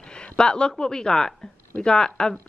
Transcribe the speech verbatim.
But look what we got. We got a